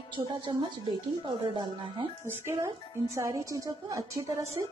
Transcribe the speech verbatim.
छोटा चम्मच baking powder डालना है। उसके बाद इन सारी चीजों को अच्छी तरह से